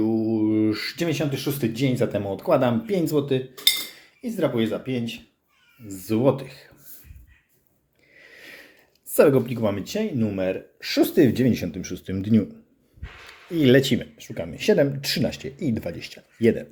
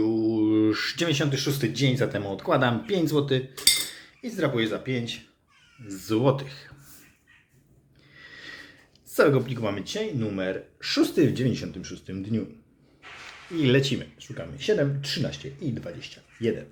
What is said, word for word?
Już dziewięćdziesiąty szósty dzień, zatem odkładam pięć złotych i zdrapuję za pięć złotych. Z całego pliku mamy dzisiaj numer szósty w dziewięćdziesiątym szóstym dniu. I lecimy. Szukamy siedem, trzynaście i dwadzieścia jeden.